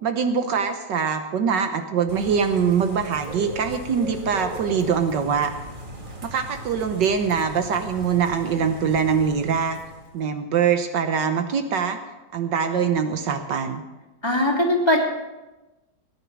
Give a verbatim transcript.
Maging bukas sa puna at huwag mahiyang magbahagi kahit hindi pa pulido ang gawa. Makakatulong din na basahin muna ang ilang tula ng lira, members para makita ang daloy ng usapan. Ah, ganun pa